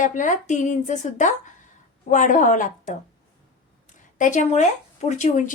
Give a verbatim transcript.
आपल्याला तीन इंच सुद्धा वाढवावं लागतं. त्याच्यामुळे पुढची उंची